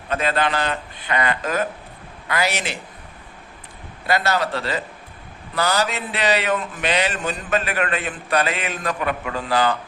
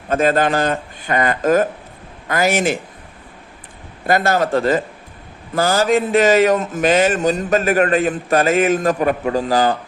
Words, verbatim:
അതേതാണ്? ഹ ഐന്. രണ്ടാമത്തത് നാവിൻ്റെയും മേൽ മുൻപല്ലുകളുടെയും തലയിൽ നിന്ന് പുറപ്പെടുന്ന